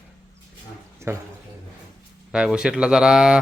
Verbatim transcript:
चला काय शेटला जरा